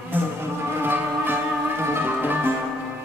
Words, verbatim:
(no speech)